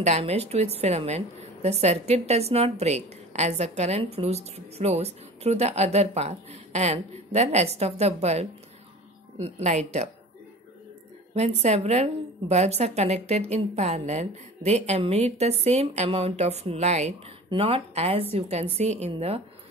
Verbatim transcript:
damage to its filament, the circuit does not break as the current flows, flows through the other path and the rest of the bulb light up. When several bulbs are connected in parallel, they emit the same amount of light, not as you can see in the